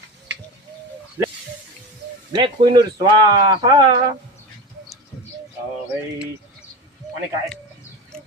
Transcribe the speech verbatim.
Black Queen स्वाहा. Oh, hey. Mana kait?